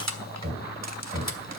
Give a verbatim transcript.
(no speech)